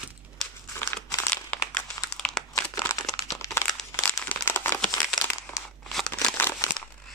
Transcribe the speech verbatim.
(no speech)